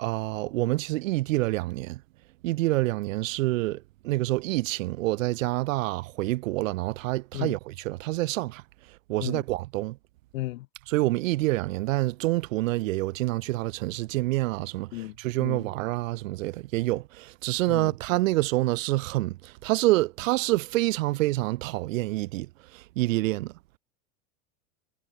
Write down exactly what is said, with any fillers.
啊、我们其实异地了两年，异地了两年是那个时候疫情，我在加拿大回国了，然后他他也嗯回去了，他是在上海，我是在嗯广东，嗯所以我们异地了两年，但是中途呢也有经常去他的城市见面啊，什么嗯出去外面嗯玩儿啊什么之类的也有。只是呢，嗯他那个时候呢是很，他是他是非常非常讨厌异地异地恋的。